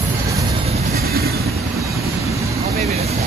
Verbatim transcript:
Oh, maybe this time.